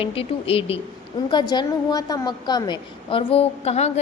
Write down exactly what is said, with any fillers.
बाईस A D उनका जन्म हुआ था मक्का में, और वो कहाँ गए